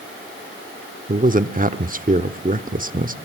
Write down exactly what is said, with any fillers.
There was an atmosphere of recklessness